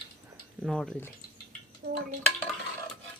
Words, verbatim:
ನೋಡ್ರಿ ಇಲ್ಲಿ